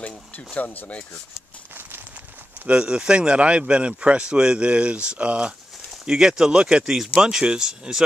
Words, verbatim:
Two tons an acre. The, the thing that I've been impressed with is uh, you get to look at these bunches, and so